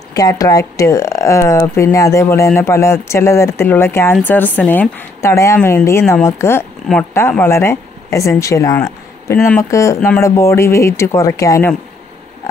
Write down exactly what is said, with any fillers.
Cataract, പിന്നെ അതേപോലെ തന്നെ പല ചില തരത്തിലുള്ള ക്യാൻസേഴ്സിനെയും തടയാൻ വേണ്ടി നമുക്ക് മുട്ട വളരെ എസെൻഷ്യലാണ്. പിന്നെ നമുക്ക് നമ്മുടെ ബോഡി വെയിറ്റ് കുറയ്ക്കാനും